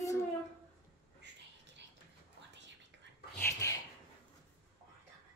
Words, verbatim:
Şuraya girelim. Orada yemek var. Nerede? Orada mı?